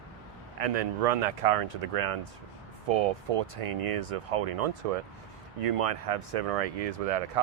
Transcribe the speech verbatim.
and then run that car into the ground for fourteen years of holding onto it, you might have seven or eight years without a car.